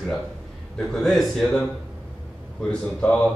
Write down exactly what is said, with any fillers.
zgrade. Dakle, V S jedan, horizontala,